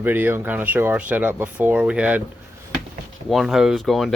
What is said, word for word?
video and kind of show our setup before. We had one hose going down